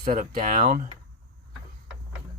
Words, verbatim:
instead of down.